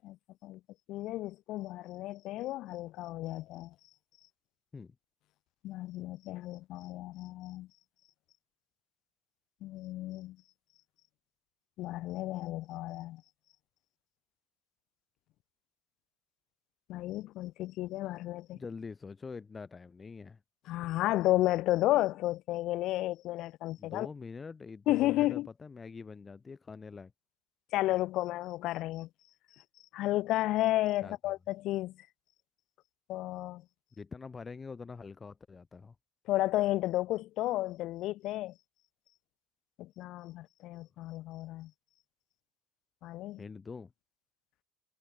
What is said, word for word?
ऐसा कौन सा चीज है जिसको भरने पे वो हल्का हो जाता है? हम्म भरने पे हल्का हो जा रहा है। हम्म, भरने पे हल्का हो रहा है। भाई कौन सी चीज है भरने पे? जल्दी सोचो, इतना टाइम नहीं है। हाँ हाँ, दो मिनट तो दो सोचने के लिए, एक मिनट कम से कम। दो मिनट? दो मिनट में पता है मैगी बन जाती है खाने लायक। चलो रुको, मैं वो कर रही हूँ। हल्का है क्या ऐसा कौन करना? सा चीज? तो जितना भरेंगे उतना हल्का होता जाता है। थोड़ा तो हिंट दो कुछ तो, जल्दी से। इतना भरते हैं उतना हल्का हो रहा है। पानी? हिंट दूं?